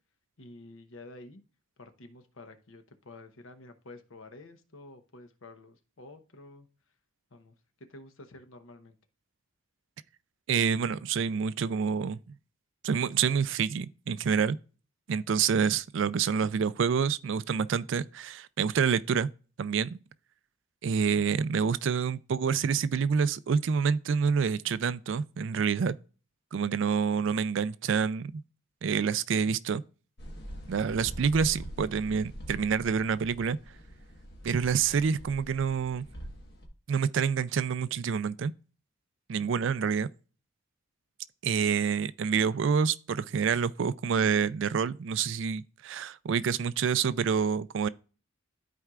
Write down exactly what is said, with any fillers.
Y ya de ahí partimos para que yo te pueda decir, ah, mira, puedes probar esto o puedes probar los otros. Vamos, ¿qué te gusta hacer normalmente? Eh, bueno, soy mucho como... Soy muy, soy muy friki en general. Entonces, lo que son los videojuegos me gustan bastante. Me gusta la lectura también. Eh, me gusta un poco ver series y películas. Últimamente no lo he hecho tanto, en realidad. Como que no, no me enganchan eh, las que he visto. La- las películas sí, puedo termi- terminar de ver una película. Pero las series como que no, no me están enganchando mucho últimamente. Ninguna, en realidad. Eh, en videojuegos, por lo general, los juegos como de, de rol, no sé si ubicas mucho de eso, pero como